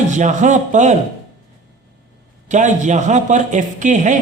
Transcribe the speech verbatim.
यहाँ पर क्या यहाँ पर एफ के है?